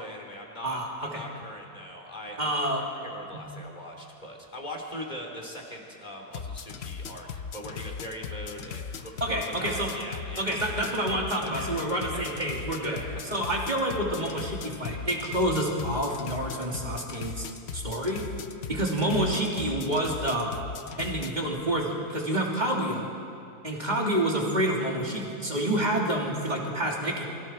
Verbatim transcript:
anime. I'm not, uh, okay. I'm not current now. I, uh, I can't remember the last thing I watched, but I watched through the, the second um, Otsutsuki arc, but where he got fairy mode. And okay, okay, so yeah. okay, so that's what I want to talk about. So we're on the same page. We're good. So I feel like with the Momoshiki fight, it closes off Naruto and Sasuke's story because Momoshiki was the ending villain for them. Because you have Kaguya, and Kaguya was afraid of Momoshiki, so you had them for like the past decade.